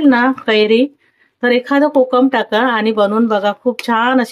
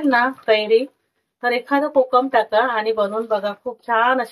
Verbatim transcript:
ना कैरी तर एखादं कोकम टाका आणि बनवून बघा, खूप छान